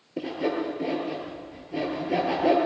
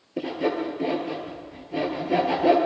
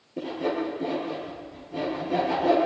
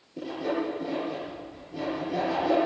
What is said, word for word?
(no speech)